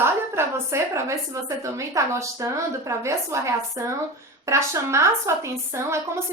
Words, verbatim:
olha para você para ver se você também está gostando, para ver a sua reação, para chamar a sua atenção. É como se